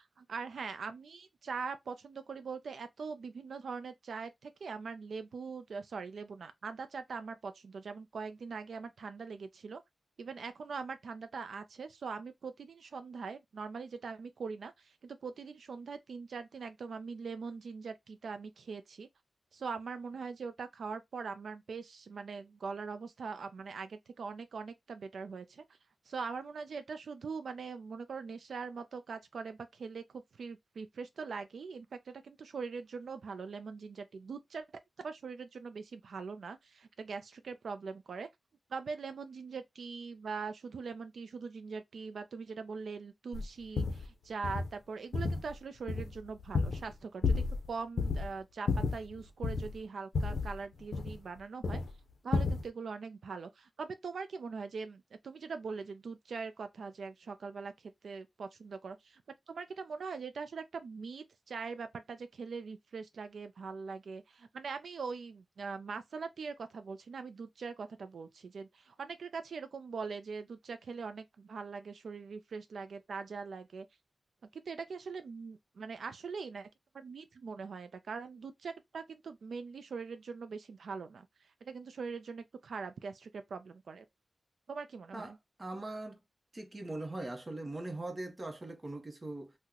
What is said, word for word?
আর হ্যাঁ, আমি চা পছন্দ করি বলতে এত বিভিন্ন ধরনের চায়ের থেকে আমার লেবু য সরি লেবু না, আদা চাটা আমার পছন্দ। যেমন কয়েকদিন আগে আমার ঠান্ডা লেগেছিল। ইভেন এখনো আমার ঠান্ডাটা আছে। সো আমি প্রতিদিন সন্ধ্যায় নরমালি যেটা আমি করি না। কিন্তু প্রতিদিন সন্ধ্যায় তিন চার দিন একদম আমি লেমন জিঞ্জার টিটা আমি খেয়েছি। সো আমার মনে হয় যে ওটা খাওয়ার পর আমার বেশ মানে গলার অবস্থা আ মানে আগের থেকে অনেক অনেকটা বেটার হয়েছে। সো আমার মনে হয় যে এটা শুধু মানে মনে করো নেশার মতো কাজ করে বা খেলে খুব ফ্রি রিফ্রেশ তো লাগেই। ইনফ্যাক্ট এটা কিন্তু শরীরের জন্যও ভালো লেমন জিঞ্জার টি। দুধ চাটা কিন্তু আবার শরীরের জন্য বেশি ভালো না। এটা গ্যাস্ট্রিক এর প্রবলেম করে। তবে লেমন জিঞ্জার টি বা শুধু লেমন টি, শুধু জিঞ্জার টি বা তুমি যেটা বললে তুলসী চা, তারপর এগুলো কিন্তু আসলে শরীরের জন্য ভালো, স্বাস্থ্যকর। যদি একটু কম আ চা পাতা ইউজ করে যদি হালকা কালার দিয়ে যদি বানানো হয়, তাহলে কিন্তু এগুলো অনেক ভালো। তবে তোমার কি মনে হয় যে উম, তুমি যেটা বললে যে দুধ চায়ের কথা যে এক সকালবেলা খেতে পছন্দ করো, বাট তোমার কি এটা মনে হয় যে এটা আসলে একটা মিথ, চায়ের ব্যাপারটা যে খেলে রিফ্রেশ লাগে, ভাল লাগে? মানে আমি ওই আহ, মাসালা টি এর কথা বলছি না, আমি দুধ চায়ের কথাটা বলছি যে অনেকের কাছে এরকম বলে যে দুধ চা খেলে অনেক ভাল লাগে, শরীর রিফ্রেশ লাগে, তাজা লাগে। কিন্তু এটা কি আসলে উম মানে আসলেই না, কিন্তু আমার মিথ মনে হয় এটা, কারণ দুধ চাটা কিন্তু মেইনলি শরীরের জন্য বেশি ভালো না। এটা কিন্তু শরীরের জন্য একটু খারাপ, গ্যাস্ট্রিকের প্রবলেম করে। তোমার কি মনে না, হয়? আমার যে কি মনে হয়, আসলে মনে হওয়া দিয়ে তো আসলে কোনো কিছু